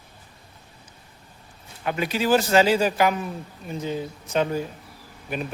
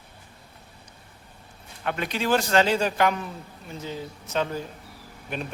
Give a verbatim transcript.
आपलं किती वर्ष झाले इथं काम म्हणजे चालू आहे गणपती?